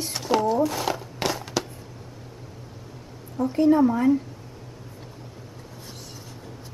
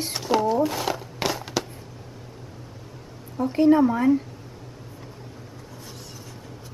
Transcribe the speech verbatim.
ko. Okay naman.